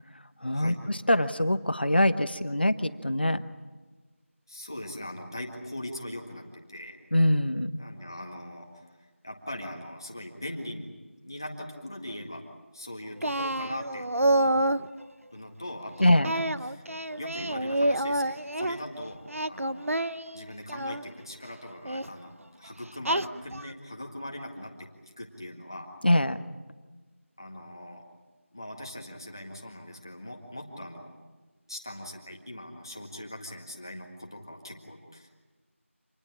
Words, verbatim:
ああ、はい。そしたらすごく早いですよね、きっとね。そうですね、あの、だいぶ効率も良くなってて、うん。なんで、あの、やっぱり、あの、すごい便利になったところで言えば、そういうところかなって思うのと、あと、あの、ええ。よく言われる話ですけど、これだと、あの、自分で考えていく力とかが、あの、育まれくれ育まれなくなっていくっていうのは、ええ。あの、まあ、私たちの世代もそうなんですけども、もっと、あの、下の世代、今の小中学生の世代の子とかは結構